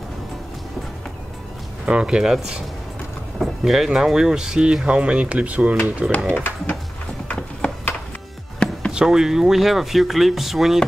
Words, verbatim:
Okay, that's great. Now we will see how many clips we will need to remove. So we, we have a few clips we need